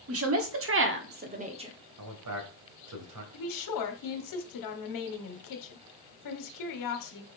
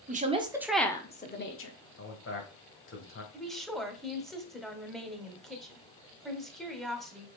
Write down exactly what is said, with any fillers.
We shall miss the tram, said the Major. I went back to the time. To be sure, he insisted on remaining in the kitchen, for his curiosity